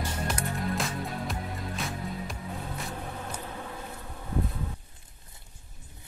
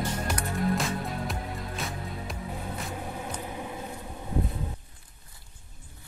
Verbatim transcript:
(no speech)